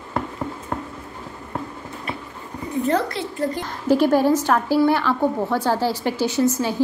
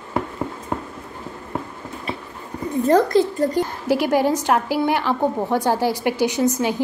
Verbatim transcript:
देखिए parents, starting में आपको बहुत ज़्यादा एक्सपेक्टेशंस नहीं